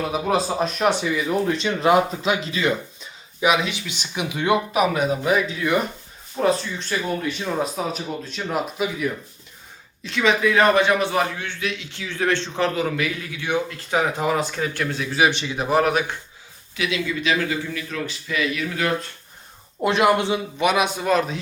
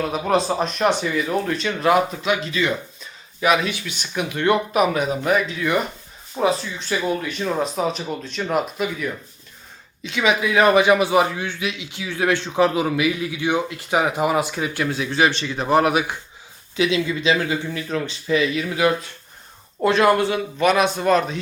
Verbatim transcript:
da burası aşağı seviyede olduğu için rahatlıkla gidiyor. Yani hiçbir sıkıntı yok. Damlaya damlaya gidiyor. Burası yüksek olduğu için, orası da alçak olduğu için rahatlıkla gidiyor. iki metre ilave bacağımız var. yüzde iki yüzde beş yukarı doğru meyilli gidiyor. iki tane tavan as kelepçemize güzel bir şekilde bağladık. Dediğim gibi demir döküm Nitrox P yirmi dört. Ocağımızın vanası vardı.